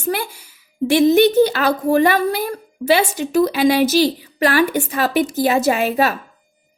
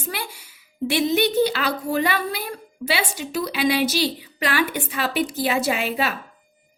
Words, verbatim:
इसमें दिल्ली की आखोला में वेस्ट टू एनर्जी प्लांट स्थापित किया जाएगा।